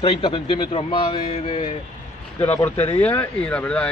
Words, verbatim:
treinta centímetros más de, de, de la portería y la verdad